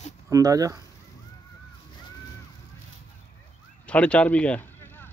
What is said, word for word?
अंदाजा साढ़े चार बीघा है।